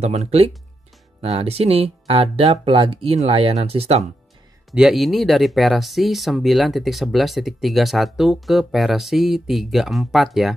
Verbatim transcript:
Teman klik. Nah, di sini ada plugin layanan sistem. Dia ini dari versi sembilan titik sebelas titik tiga puluh satu ke versi tiga puluh empat ya.